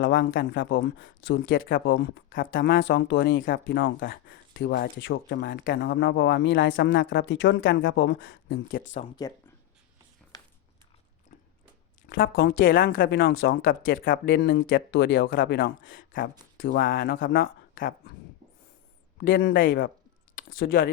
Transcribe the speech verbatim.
ระวังกันครับผมศูนย์เจ็ดครับผมครับถ้ามาสองตัวนี้ครับพี่น้องก็ถือว่าจะโชคจะหมานกันนะครับเนาะเพราะว่ามีหลายสำนักครับที่ชนกันครับผมหนึ่งเจ็ดสองเจ็ดครับของเจล่างครับพี่น้องสองกับเจ็ดครับเด่นหนึ่งเจ็ดตัวเดียวครับพี่น้องครับถือว่าเนาะครับเนาะครับเด่นได้แบบสุดยอด